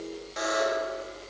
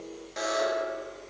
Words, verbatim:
(no speech)